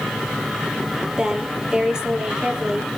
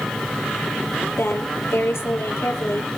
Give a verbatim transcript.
Then, very slowly and carefully,